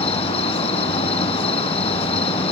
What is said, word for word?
(no speech)